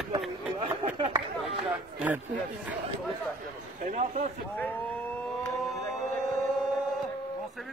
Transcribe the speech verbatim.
Evet. Penaltı atsın.